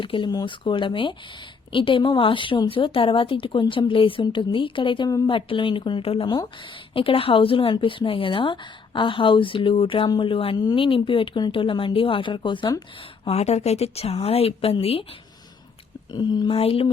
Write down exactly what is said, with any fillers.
దగ్గరికి వెళ్ళి మోసుకోవడమే. ఇటేమో వాష్రూమ్స్, తర్వాత ఇటు కొంచెం ప్లేస్ ఉంటుంది. ఇక్కడైతే మేము బట్టలు పిండుకునేటోళ్ళము. ఇక్కడ హౌజులు కనిపిస్తున్నాయి కదా, ఆ హౌజులు డ్రమ్ములు అన్నీ నింపి పెట్టుకునేటోళ్ళం అండి వాటర్ కోసం. వాటర్కి అయితే చాలా ఇబ్బంది. మా ఇల్లు